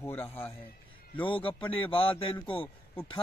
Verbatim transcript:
हो रहा है। लोग अपने वालिदैन को उठा